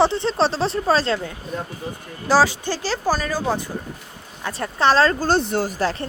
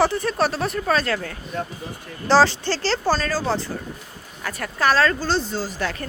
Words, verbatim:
কত থেকে কত বছর পরা যাবে? দশ থেকে পনেরো বছর। আচ্ছা, কালারগুলো জোস দেখেন,